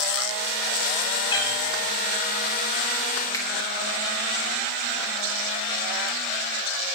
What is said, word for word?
(no speech)